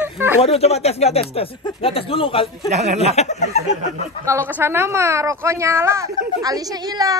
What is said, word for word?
Waduh, coba tes, nggak tes, tes. Nggak tes dulu, jangan lah. Kalau kesana mah rokok nyala, alisnya hilang.